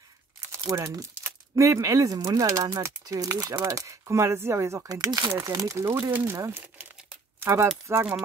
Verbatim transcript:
Oder neben Alice im Wunderland natürlich. Aber guck mal, das ist ja jetzt auch kein Disney, das ist ja Nickelodeon, ne? Aber sagen wir mal